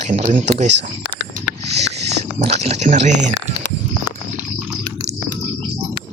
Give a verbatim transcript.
Malaki na rin to guys. Malaki-laki na rin.